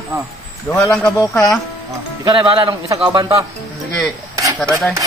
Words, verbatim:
Ah. Duha lang ka buka ha. Ah. Ikaw na bahala nung isa kauban pa. Sige, tara day.